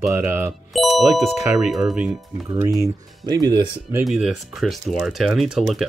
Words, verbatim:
But uh, I like this Kyrie Irving green. Maybe this, maybe this Chris Duarte. I need to look at